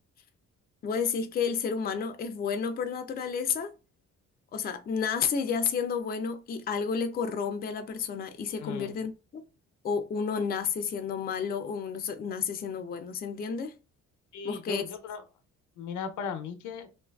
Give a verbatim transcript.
¿Vos decís que el ser humano es bueno por naturaleza? O sea, nace ya siendo bueno y algo le corrompe a la persona y se convierte Mm, en... O uno nace siendo malo o uno se- nace siendo bueno, ¿se entiende? ¿Vos y yo, qué yo es? creo, mira, para mí que